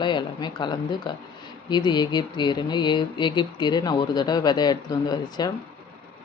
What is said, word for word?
எல்லாமே கலந்து க இது எகிப்து கீரைங்க. எ எகிப்து கீரை நான் ஒரு தடவை விதை எடுத்துகிட்டு வந்து விதைச்சேன்.